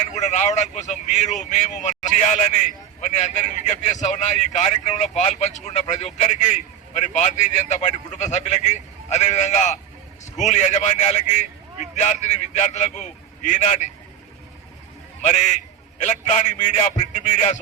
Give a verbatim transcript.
కూడా రావడం కోసం మీరు మేము మనం చేయాలని మరి అందరికి విజ్ఞప్తి చేస్తా ఉన్నా. ఈ కార్యక్రమంలో పాల్పంచుకున్న ప్రతి ఒక్కరికి మరి భారతీయ జనతా పార్టీ కుటుంబ సభ్యులకి అదేవిధంగా స్కూల్ యాజమాన్యాలకి విద్యార్థిని విద్యార్థులకు ఈనాటి మరి ఎలక్ట్రానిక్ మీడియా ప్రింట్ మీడియా